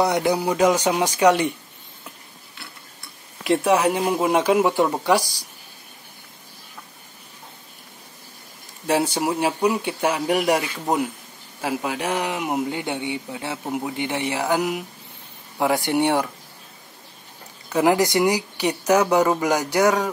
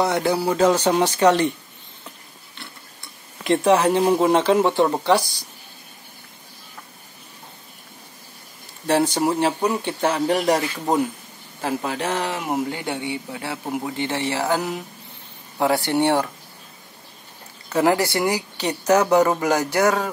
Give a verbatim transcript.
ada modal sama sekali. Kita hanya menggunakan botol bekas, dan semutnya pun kita ambil dari kebun tanpa ada membeli daripada pembudidayaan para senior. Karena di sini kita baru belajar